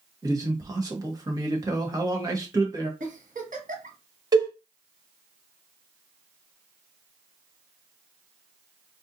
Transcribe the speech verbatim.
It is impossible for me to tell how long I stood there.